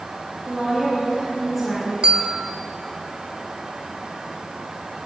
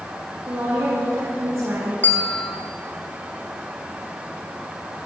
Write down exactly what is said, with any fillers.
The lawyer looked at him in his writing.